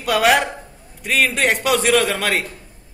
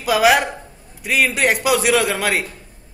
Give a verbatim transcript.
power three into x power zero இருக்கிற மாதிரி